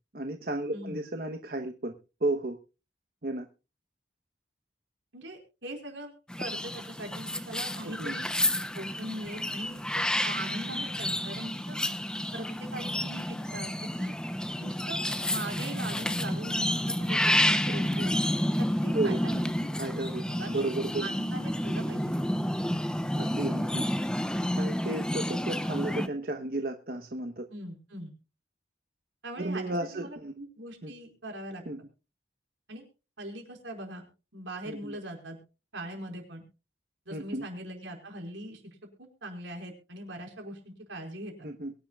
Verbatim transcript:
आणि चांगलं पण हं. दिसेल आणि खाईल पण. हो, हो. हे ना. म्हणजे हे सगळं करते त्याच्यासाठी, की त्याला हं, हं. कुठेही टेन्शन मिळेल आणि तो मागेही नाही पडणार. कारण कसं प्रत्येकाची अशी इच्छा असते, की नुसतं मागे लागून, लागून, लागून जर केलं ना प्रेशर, तर ते हो. फायदा देत नाही. फायदा होईल. कारण बरोबर बोलले. माणसाने झालं पाहिजे. अगदी. आणि ते सतत थांबलं तर त्यांच्या अंगी लागतं असं म्हणतात. हं, हं. त्यामुळे तर मग ह्याच्यासाठी असं मला हं, खूप हं, गोष्टी कराव्या हं. लागतात. आणि हल्ली कसं आहे बघा, हं, बाहेर हं. मुलं जातात, शाळेमध्ये पण. हं, जसं मी हं. सांगितलं, की आता हल्ली शिक्षक खूप चांगले आहेत आणि बऱ्याचशा गोष्टींची काळजी घेतात. हं, हं.